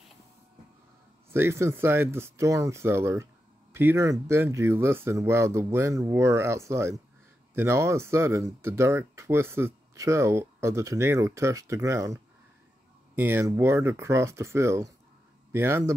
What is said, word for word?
Safe inside the storm cellar, Peter and Benji listened while the wind roared outside. Then all of a sudden, the dark, twisted shell of the tornado touched the ground and whirled across the field. Beyond the